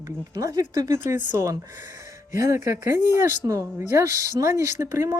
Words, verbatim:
Нафіг тобі твій сон? Я така, звісно, я ж на ніч не приймаю.